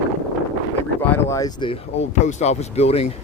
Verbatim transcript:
They revitalized the old post office building